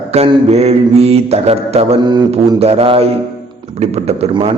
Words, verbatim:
கண் வேள்வி தகர்த்தவன் பூந்தராய். இப்படிப்பட்ட பெருமான்